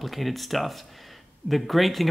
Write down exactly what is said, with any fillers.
complicated stuff. The great thing